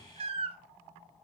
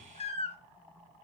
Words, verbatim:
(no speech)